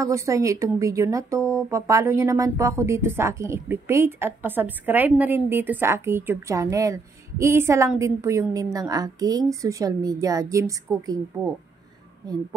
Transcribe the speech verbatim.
Gusto niyo itong video na to, papalo nyo naman po ako dito sa aking F B page at pasubscribe na rin dito sa aking YouTube channel. Iisa lang din po yung name ng aking social media, Jim's Cooking po. Ayan po.